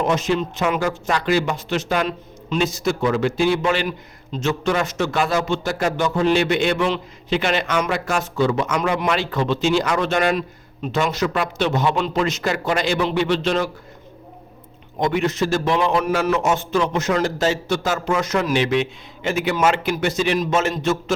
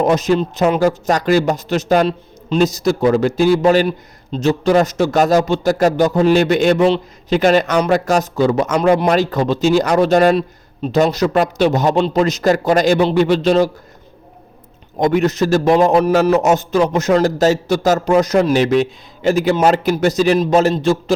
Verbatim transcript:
অসীম সংখ্যক চাকরি বাসস্থান নিশ্চিত করবে। তিনি বলেন, যুক্তরাষ্ট্র গাজা উপত্যকা দখল নেবে এবং সেখানে আমরা কাজ করব, আমরা মালিক হব। তিনি আরও জানান, ধ্বংসপ্রাপ্ত ভবন পরিষ্কার করা এবং বিপজ্জনক অবিরুদ্ধ বোমা অন্যান্য অস্ত্র অপসারণের দায়িত্ব তার প্রশাসন নেবে। এদিকে মার্কিন প্রেসিডেন্ট বলেন, যুক্ত